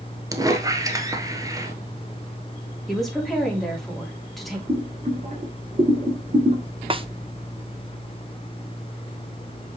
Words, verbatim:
He was preparing, therefore, to take...